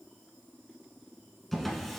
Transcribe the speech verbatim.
(no speech)